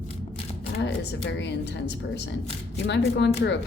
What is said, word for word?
That is a very intense person. You might be going through a